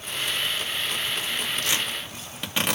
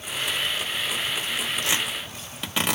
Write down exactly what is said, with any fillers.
(no speech)